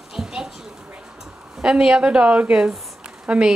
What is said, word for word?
I bet she's right. And the other dog is amazing.